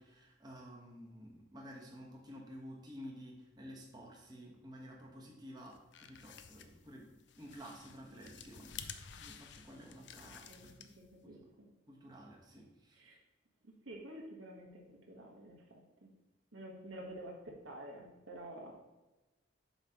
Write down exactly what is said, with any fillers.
ehm, magari sono un pochino più timidi nell'esporsi in maniera propositiva, capito? Pure in classe durante le lezioni. Infatti quella è un'altra culturale, sì. Sì, quello è sicuramente culturale, in effetti. Me lo, me lo potevo aspettare, però